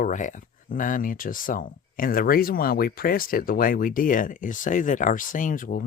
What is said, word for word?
half, nine inches sewn. And the reason why we pressed it the way we did is so that our seams will